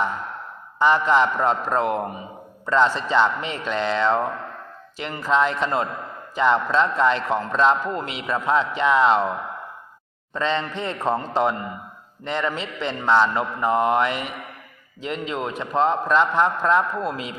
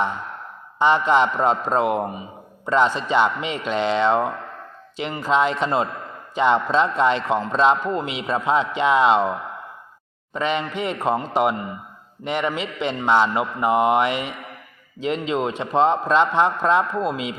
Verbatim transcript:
อากาศปลอดโปร่งปราศจากเมฆแล้วจึงคลายขนดจากพระกายของพระผู้มีพระภาคเจ้าแปลงเพศของตนเนรมิตเป็นมานพน้อยยืนอยู่เฉพาะพระพักตร์พระผู้มี